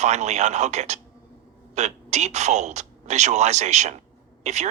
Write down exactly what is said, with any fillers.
finally unhook it. The Deep Fold visualization. If you're